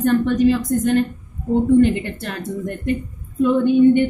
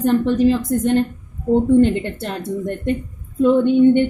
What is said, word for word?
example जिवें oxygen है O two negative charge ਹੁੰਦਾ है तो फ्लोरीन ਦੇ